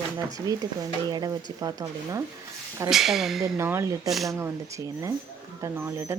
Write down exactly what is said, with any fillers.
வந்தாச்சு. வீட்டுக்கு வந்து எடை வச்சு பார்த்தோம் அப்படின்னா கரெக்டாக வந்து நாலு லிட்டர் தாங்க வந்துச்சு எண்ணெய். கரெக்டாக நாலு லிட்டர்